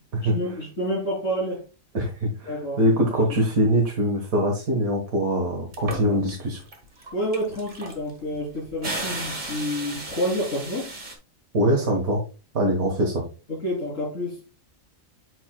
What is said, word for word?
Je peux, je peux même pas parler. Mais bon. Mais écoute, quand tu finis, tu me feras signe et on pourra continuer une discussion. Ouais, ouais, tranquille. Donc, euh, je te ferai signe d'ici trois jours, ça te va? Ouais, sympa. Allez, on fait ça. Ok, donc à plus.